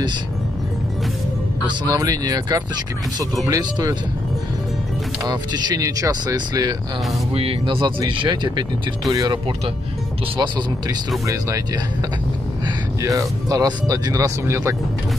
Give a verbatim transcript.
Здесь восстановление карточки пятьсот рублей стоит. А в течение часа, если а, вы назад заезжаете опять на территорию аэропорта, то с вас возьмут триста рублей, знаете. Я раз, один раз у меня так